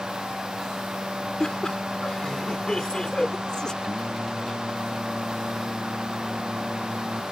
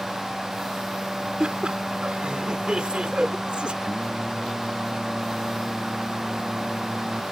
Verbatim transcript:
(no speech)